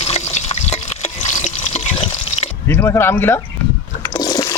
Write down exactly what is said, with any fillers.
দিদি মাছের আমগুলা